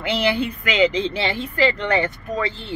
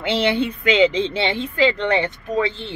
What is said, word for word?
And he said, now he said the last four years.